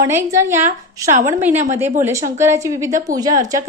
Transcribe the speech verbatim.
अनेक जण या श्रावण महिन्यामध्ये भोले शंकराची विविध पूजा अर्चा